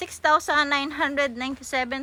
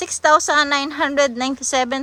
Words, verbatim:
six thousand nine hundred ninety-seven